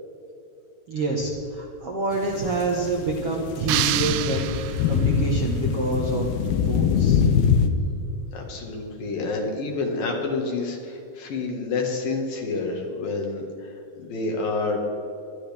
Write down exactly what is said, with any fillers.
Yes, avoidance has become easier than communication because of the phones. Absolutely. And even apologies feel less sincere when they are